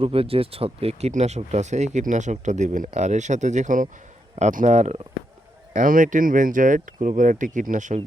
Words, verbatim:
গ্রুপের যে কীটনাশকটা আছে এই কীটনাশকটা দিবেন। আর এর সাথে যে কোনো আপনার অ্যামেটিন বেনজয়েড গ্রুপের একটি কীটনাশক